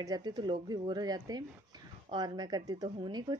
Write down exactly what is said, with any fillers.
बैठ जाती तो लोग भी बोर हो जाते हैं और मैं करती तो हूँ नहीं कुछ।